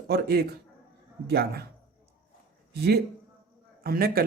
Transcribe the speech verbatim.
और एक ग्यारह, ये हमने